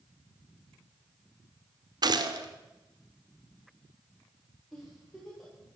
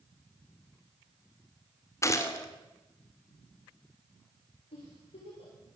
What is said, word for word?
(no speech)